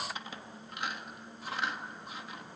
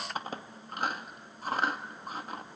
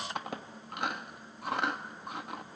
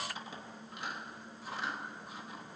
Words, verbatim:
(no speech)